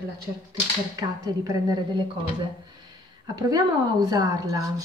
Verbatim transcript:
cercate di prendere delle cose. Proviamo a usarla